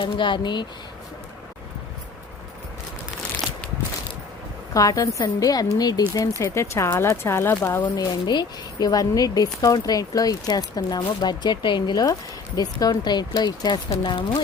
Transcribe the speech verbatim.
లంగాని cottons అండి. అన్ని designs అయితే చాలా చాలా బాగున్నాయండి. ఇవన్నీ డిస్కౌంట్ రేట్లో ఇచ్చేస్తున్నాము, బడ్జెట్ రేంజ్లో డిస్కౌంట్ రేట్లో ఇచ్చేస్తున్నాము.